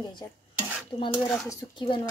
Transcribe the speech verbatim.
घ्यायच्यात। तुम्हाला जर अशी सुक्की बनवा